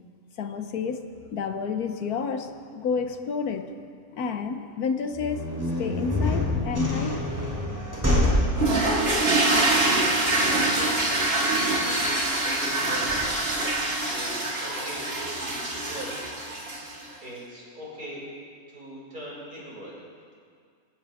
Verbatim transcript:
Summer says, the world is yours, go explore it. And winter says, stay inside and hide. It's okay to turn inward.